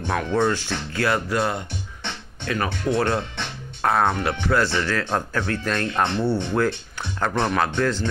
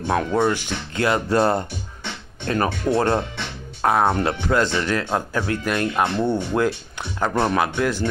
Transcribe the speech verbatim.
my words together in an order. I'm the president of everything I move with. I run my business.